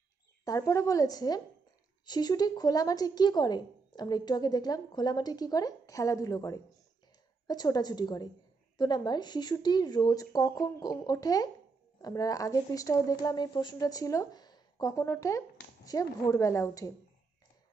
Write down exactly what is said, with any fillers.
তারপরে বলেছে শিশুটি খোলা মাঠে কি করে? আমরা একটু আগে দেখলাম খোলা মাঠে কি করে? খেলাধুলো করে বা ছোটাছুটি করে। দু নম্বর, শিশুটি রোজ কখন ওঠে? আমরা আগের পৃষ্ঠাও দেখলাম এই প্রশ্নটা ছিল, কখন ওঠে? সে ভোরবেলা ওঠে।